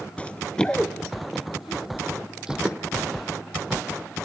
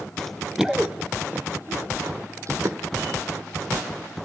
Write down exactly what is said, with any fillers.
(no speech)